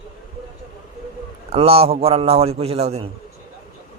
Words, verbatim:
আল্লাহু আকবার আল্লাহু আকবার কইছিলাম দিন